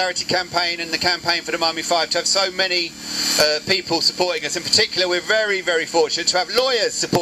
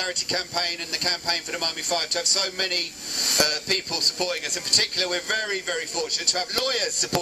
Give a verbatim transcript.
Charity campaign and the campaign for the Mummy Five to have so many uh, people supporting us. In particular, we're very, very fortunate to have lawyers supporting